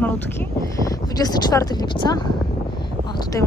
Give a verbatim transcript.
malutki. dwudziestego czwartego lipca. O, tutaj